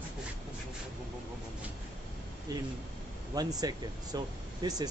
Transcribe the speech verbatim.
in one second. So this is